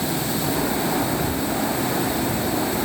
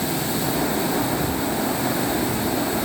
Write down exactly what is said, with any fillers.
(no speech)